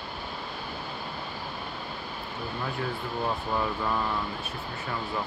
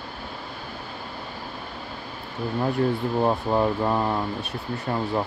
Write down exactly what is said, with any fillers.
Durna gözlü bulaqlardan eşitmişəm uzaq.